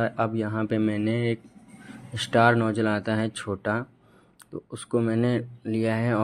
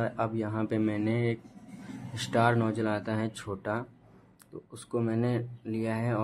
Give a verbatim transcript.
अब यहाँ पे मैंने एक स्टार नोजल आता है छोटा, तो उसको मैंने लिया है